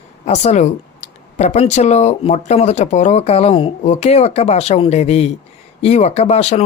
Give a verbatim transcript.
అసలు ప్రపంచంలో మొట్టమొదట పూర్వకాలం ఒకే ఒక్క భాష ఉండేది. ఈ ఒక్క భాషను